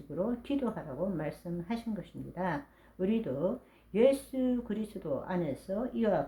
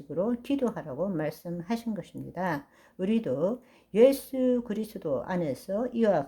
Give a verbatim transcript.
식으로 기도하라고 말씀하신 것입니다. 우리도 예수 그리스도 안에서 이와